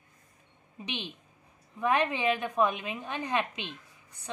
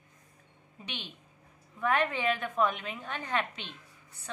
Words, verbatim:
D. Why were the following unhappy?